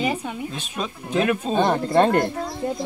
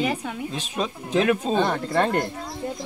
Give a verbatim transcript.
స్వామి తెలుపు